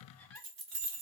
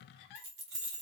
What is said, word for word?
(no speech)